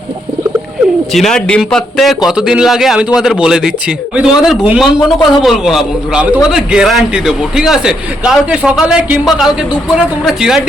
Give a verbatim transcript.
চিনার ডিম পাততে কতদিন লাগে আমি তোমাদের বলে দিচ্ছি। আমি তোমাদের ভুমভাং কোনো কথা বলবো না বন্ধুরা, আমি তোমাদের গ্যারান্টি দেবো, ঠিক আছে? কালকে সকালে কিংবা কালকে দুপুরে তোমরা চিনার